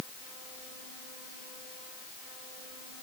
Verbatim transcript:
(no speech)